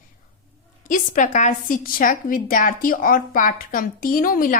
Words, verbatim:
इस प्रकार शिक्षक, विद्यार्थी और पाठ्यक्रम तीनों मिला